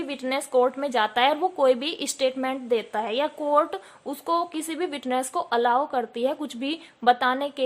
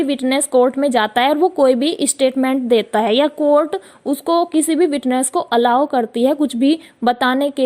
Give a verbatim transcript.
witness court में जाता है और वो कोई भी स्टेटमेंट देता है या कोर्ट उसको किसी भी विटनेस को अलाउ करती है कुछ भी बताने के